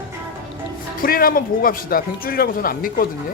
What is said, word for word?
풀이를 한번 보고 갑시다. 뱅줄이라고 저는 안 믿거든요.